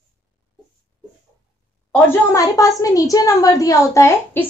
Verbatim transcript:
और जो हमारे पास में नीचे नंबर दिया होता है इस